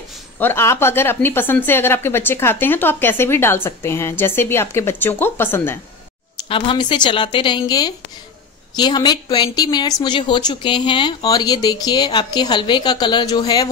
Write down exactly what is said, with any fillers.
और आप अगर अपनी पसंद से अगर आपके बच्चे खाते हैं तो आप कैसे भी डाल सकते हैं, जैसे भी आपके बच्चों को पसंद है। अब हम इसे चलाते रहेंगे। ये हमें बीस मिनट्स मुझे हो चुके हैं और ये देखिए आपके हलवे का कलर जो है